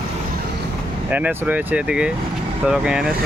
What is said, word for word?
NS রয়েছে এদিকে, তো এনএস